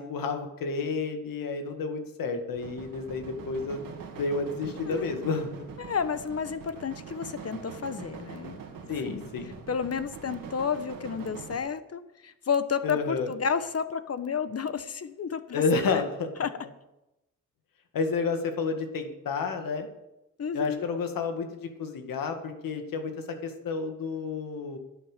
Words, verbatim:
o rabo creme, aí não deu muito certo, aí nesse daí depois eu dei uma desistida mesmo. É, mas o mais importante é que você tentou fazer, né. Sim, sim. Pelo menos tentou, viu que não deu certo, voltou pra Aham. Portugal só pra comer o doce do brasileiro. Exato. Esse negócio que você falou de tentar, né, eu acho que eu Uhum. não gostava muito de cozinhar, porque tinha muito essa questão do